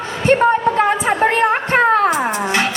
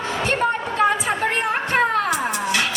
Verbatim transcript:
พี่บอยประกาศฉัตรบริรักษ์ค่ะ